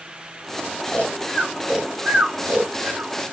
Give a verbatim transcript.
(no speech)